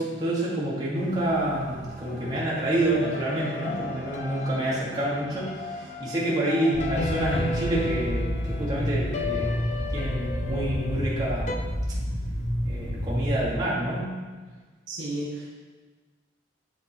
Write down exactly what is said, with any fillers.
Entonces como que nunca, como que me han atraído naturalmente, ¿no? Como que no, nunca me he acercado mucho. Y sé que por ahí hay zonas en Chile que, que justamente eh, tienen muy, muy rica eh, comida de mar, ¿no? Sí.